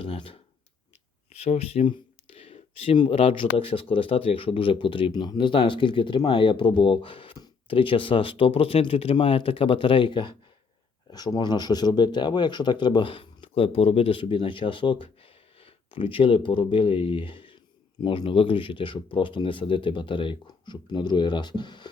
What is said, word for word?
Знаєте. Все, всім. Всім раджу такся скористати, якщо дуже потрібно. Не знаю, скільки тримає, я пробував. три часа сто відсотків тримає така батарейка, що можна щось робити. Або якщо так треба таке поробити собі на часок, включили, поробили і можна виключити, щоб просто не садити батарейку, щоб на другий раз